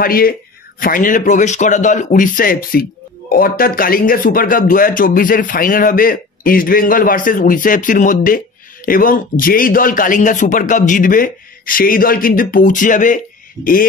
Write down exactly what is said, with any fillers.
হারিয়ে ফাইনালে প্রবেশ করা দল উড়িষ্যা এফসি। অর্থাৎ কালিঙ্গা সুপার কাপ দু হাজার চব্বিশের ফাইনাল হবে ইস্ট বেঙ্গল ভার্সেস উড়িষ্যা এফসির মধ্যে, এবং যেই দল কালিঙ্গা সুপার কাপ জিতবে সেই দল কিন্তু পৌঁছে যাবে এ